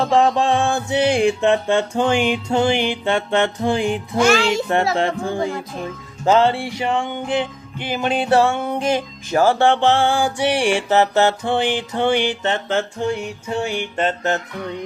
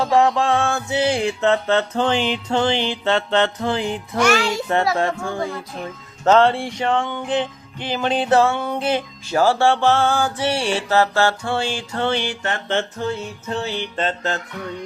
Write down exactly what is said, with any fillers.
বাজে তাতা থই থই তাতা থই থই তাতা থই থই তারি সঙ্গে কি মৃদঙ্গে সদা বাজে তাতা থই থই তাতা থই থই তাতা থই।